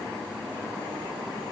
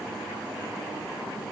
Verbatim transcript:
(no speech)